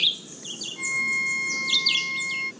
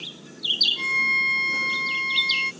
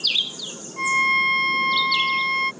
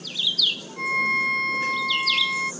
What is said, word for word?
(no speech)